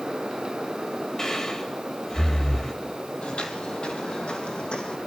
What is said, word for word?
(no speech)